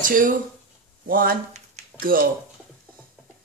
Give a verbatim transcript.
Two, one, go.